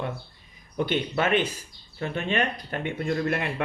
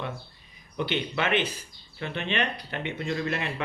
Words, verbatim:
Okey, baris. Contohnya, kita ambil penjuru bilangan.